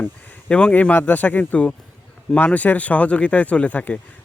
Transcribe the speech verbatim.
এবং এই মাদ্রাসা কিন্তু মানুষের সহযোগিতায় চলে থাকে।